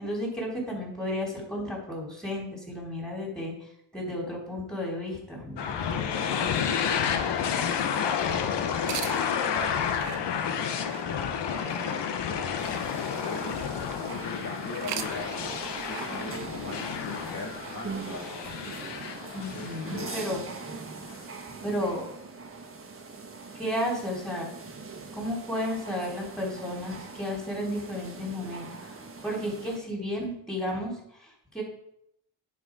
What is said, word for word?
Entonces creo que también podría ser contraproducente si lo mira desde, desde otro punto de vista. Pero, pero, ¿qué hace? O sea, ¿cómo pueden saber las personas qué hacer en diferentes momentos? Porque es que si bien, digamos, que